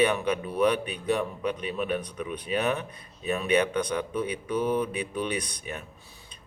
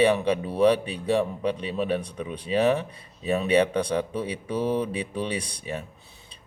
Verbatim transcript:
Yang kedua, tiga, empat, lima dan seterusnya. Yang di atas satu itu ditulis ya.